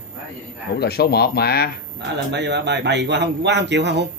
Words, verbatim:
Ngủ là số một mà. Ba lần bây giờ bày bày qua không quá không chịu không?